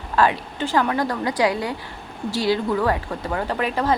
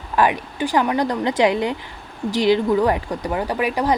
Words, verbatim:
আর একটু সামান্য তোমরা চাইলে জিরের গুঁড়ো অ্যাড করতে পারো। তারপর একটা ভালো